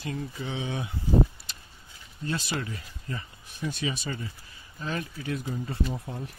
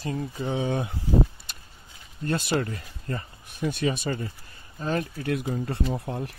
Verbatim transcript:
think uh, yesterday, yeah, since yesterday, and it is going to snowfall